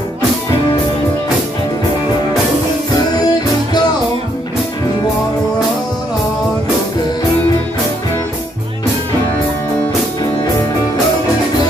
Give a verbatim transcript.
(no speech)